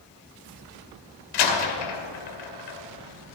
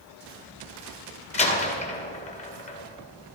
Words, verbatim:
(no speech)